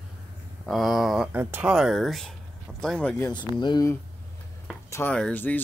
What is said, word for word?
Uh, and tires. I'm thinking about getting some new tires. These